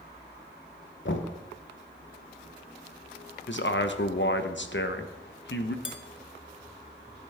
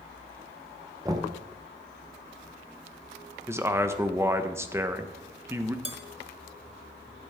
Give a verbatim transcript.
His eyes were wide and staring. He re